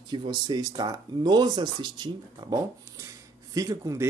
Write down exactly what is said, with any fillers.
que você está nos assistindo, tá bom? Fica com Deus.